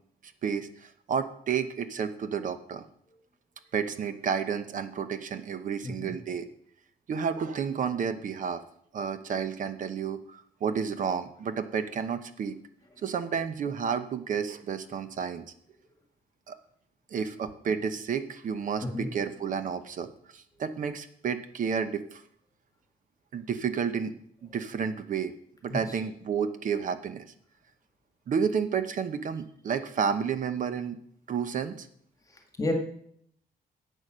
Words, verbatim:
space, or take itself to the doctor. Pets need guidance and protection every single day. You have to think on their behalf. A child can tell you what is wrong, but a pet cannot speak. So sometimes you have to guess based on signs. If a pet is sick, you must be careful and observe. That makes pet care dif- difficult in different way, but I Yes. think both give happiness. Do you think pets can become like family member in true sense? Yep.